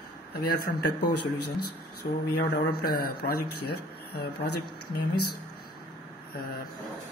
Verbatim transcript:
We are from Tech Power Solutions. So we have developed a project here. Uh, project name is uh,